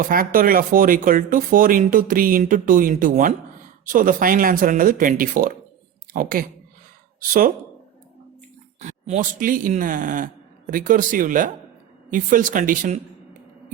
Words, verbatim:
factorial of four equal to four into three into two into one. So the final answer is twenty-four. Okay. So mostly in uh, recursive la if else condition